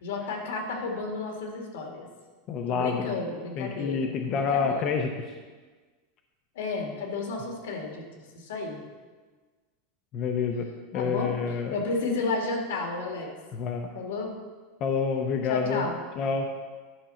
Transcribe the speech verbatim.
J.K. tá roubando nossas histórias. Tô Ousado. brincando, Tem que, brincadeira, tem que dar brincadeira. créditos. É, cadê os nossos créditos? Isso aí, Beleza. tá bom? É, Eu preciso ir lá jantar, o Alex. vai lá. Falou? Falou, Tchau, obrigado. tchau. Tchau.